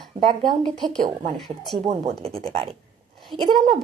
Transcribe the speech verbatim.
ব্যাকগ্রাউন্ডে থেকেও মানুষের জীবন বদলে দিতে পারে। এদের আমরা